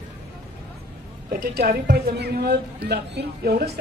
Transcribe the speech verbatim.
त्याच्या चारी पाय जमिनीवर लागतील एवढंच